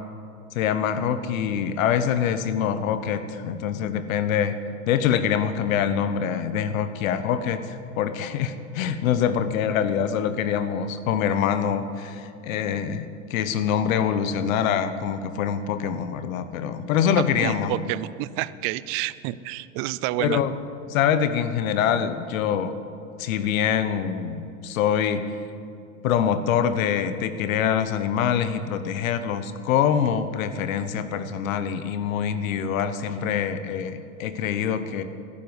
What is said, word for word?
Se llama Rocky, a veces le decimos Rocket, entonces depende. De hecho, le queríamos cambiar el nombre de Rocky a Rocket, porque no sé por qué en realidad solo queríamos con mi hermano eh, que su nombre evolucionara como que fuera un Pokémon, ¿verdad? Pero, pero eso lo Un queríamos. Pokémon. Ok. Eso está bueno. Pero sabes de que en general yo, si bien soy promotor de, de querer a los animales y protegerlos como preferencia personal y, y muy individual, siempre eh, he creído que